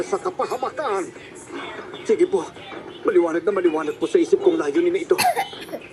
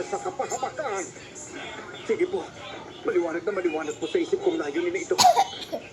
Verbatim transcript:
Sa kapahamakan. Sige po, maliwanag na maliwanag po sa isip kong layunin na ito.